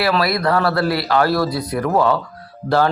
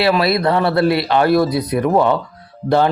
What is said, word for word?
ಮೈದಾನದಲ್ಲಿ ಆಯೋಜಿಸಿರುವ ದಾಂಡಿಯಾ